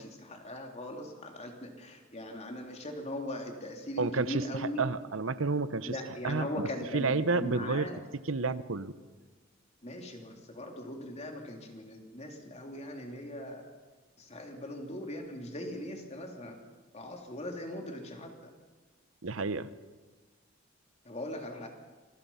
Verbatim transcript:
يستحقها خالص على الأقل. يعني أنا مش شايف إن هو التأثير هو ما كانش الكبير أوي. يستحقها، أنا معاك إن هو ما كانش لأ، يعني يستحقها، هو بس كان في كان لعيبة كان بتغيّر معاه تكتيك اللعب كلّه. ماشي، بس برضه رودري ده ما كانش من الناس الأوي يعني اللي هي تستحق البالون دور يعني، مش زي انيستا مثلا في عصره، ولا زي مودريتش حتى. دي حقيقة. طب أقول لك على حاجة،